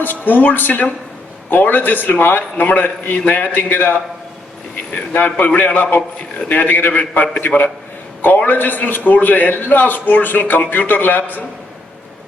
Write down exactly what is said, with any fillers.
സ്കൂൾസിലും കോളേജസിലുമായി നമ്മുടെ ഈ നെയ്യാറ്റിൻകര, ഞാൻ ഇപ്പൊ ഇവിടെയാണ്, അപ്പം നെയ്യാറ്റിൻകര പറ്റി പറയാം. കോളേജസിലും സ്കൂൾസിലും എല്ലാ സ്കൂൾസിലും കമ്പ്യൂട്ടർ ലാബ്സും